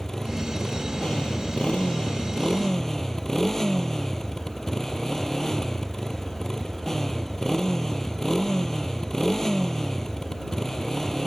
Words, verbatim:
(no speech)